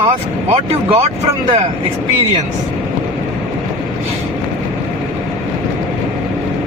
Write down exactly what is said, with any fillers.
Ask what you got from the experience.